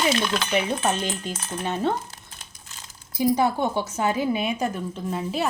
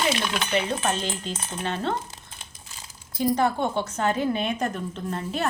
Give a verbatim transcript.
రెండు గుప్పెళ్ళు పల్లీలు తీసుకున్నాను. చింతాకు ఒక్కొక్కసారి నేతది ఉంటుందండి,